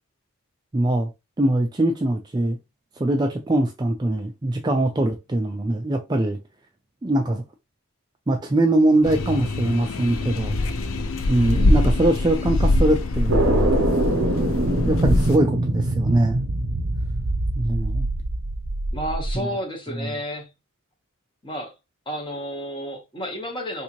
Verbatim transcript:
まあ、でも一日のうち、それだけコンスタントに時間を取るっていうのもね、やっぱり、なんか、まあ、決めの問題かもしれませんけど、うん、なんかそれを習慣化するっていうのは、やっぱりすごいことですよね。うん、まあうん、そうですうん、ね。まあ、あのーまあ今までの